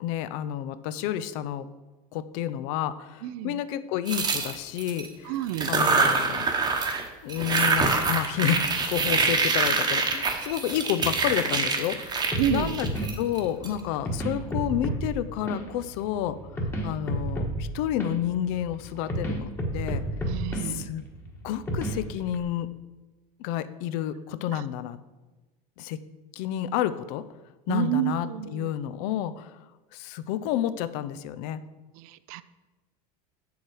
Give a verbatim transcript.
ね、あの、私より下の子っていうのは、ええ。みんな結構いい子だし、はい。あの、うーん、ま、非公平性って言ったらあれだけど、すごくいい子ばっかりだったんですよ。えなんだけえ。ど、なんかそういう子を見てるからこそ、あの、ひとりの人間を育てるのって、ええ。すっごく責任がいることなあ。んだな、責任あることうーなんだなっていん。うのをすごく思っちゃったんですよね。ええ、た